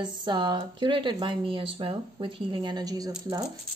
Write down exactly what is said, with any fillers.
It's uh, curated by me as well with healing energies of love.